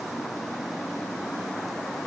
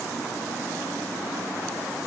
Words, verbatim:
(no speech)